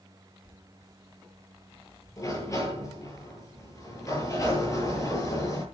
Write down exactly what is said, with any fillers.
(no speech)